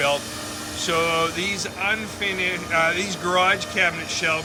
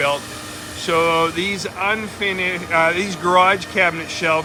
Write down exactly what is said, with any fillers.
built. So these unfinished, uh, these garage cabinet shelves